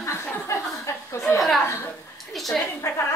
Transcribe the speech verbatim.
Così. Allora, dice, per impreparare